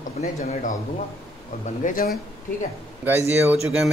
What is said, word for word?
अपने जमे डाल दूंगा और बन गए जमे। ठीक है गाइस, ये हो चुके हैं